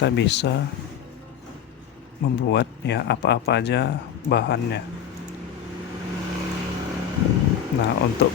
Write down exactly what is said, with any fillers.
kita bisa membuat ya apa-apa aja bahannya. Nah, untuk